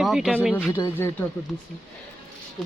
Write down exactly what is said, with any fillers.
vitamin vitamin যেটা তো দিছি